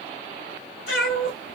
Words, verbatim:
(no speech)